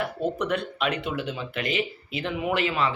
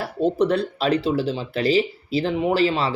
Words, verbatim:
ஒப்புதல் அளித்துள்ளது மக்களே. இதன் மூலமாக